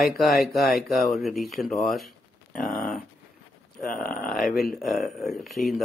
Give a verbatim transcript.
Aika, Aika, Aika was a decent horse. Uh, uh, I will uh, see in the